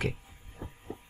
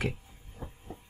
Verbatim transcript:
Oke.